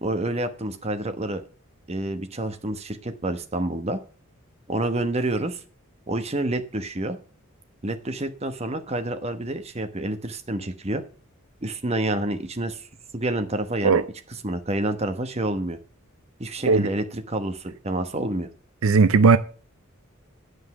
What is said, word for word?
O öyle yaptığımız kaydırakları e, bir çalıştığımız şirket var İstanbul'da. Ona gönderiyoruz. O içine led döşüyor. led döşedikten sonra kaydıraklar bir de şey yapıyor. Elektrik sistemi çekiliyor. Üstünden yani hani içine su, su gelen tarafa yani O, iç kısmına kayılan tarafa şey olmuyor. Hiçbir şekilde o elektrik kablosu teması olmuyor. sizinki